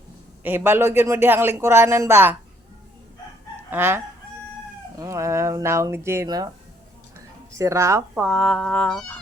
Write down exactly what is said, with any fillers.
Eh balogyon mo dihang lingkuranan ba? Ha? Uh, naong ni Jane, no? Si Rafa.